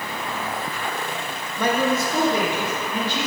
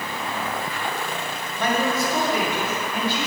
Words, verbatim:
My name is Kobe, and she